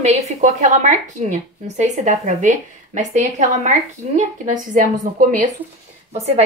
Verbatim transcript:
no meio ficou aquela marquinha. Não sei se dá pra ver, mas tem aquela marquinha que nós fizemos no começo. Você vai